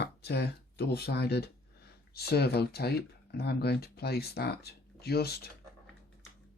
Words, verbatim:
that uh, double-sided servo tape, and I'm going to place that just